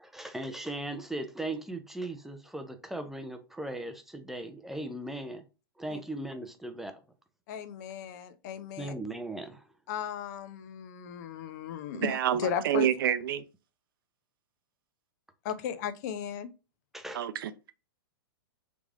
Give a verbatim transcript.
And Shan said, thank you, Jesus, for the covering of prayers today. Amen. Thank you, Minister Valor. Amen. Amen. Amen. Um, Val, did I can pray? You hear me? Okay, I can. Okay.